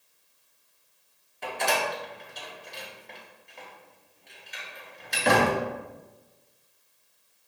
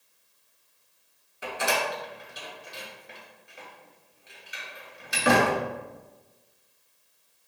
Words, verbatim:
(no speech)